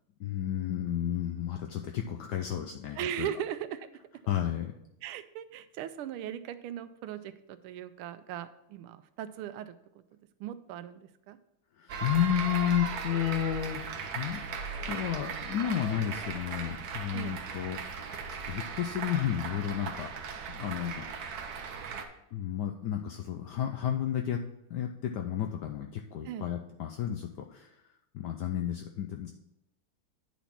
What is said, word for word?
うーん、まだちょっと結構かかりそうですね、逆。はい。じゃあ、そのやりかけのプロジェクトというか、が、今ふたつあるってことですか？もっとあるんですか？うーんと、ほんとは今はないですけども、うーええ。んと、ちょっと引っ越しする前に色々なんか、あの、うん、ま、なんかその、は半分だけややってたものとかも結構いっええ。ぱいあって、ま、そういうのちょっと、ま、残念です。ん、でんず